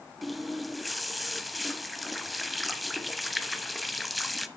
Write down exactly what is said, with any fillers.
(no speech)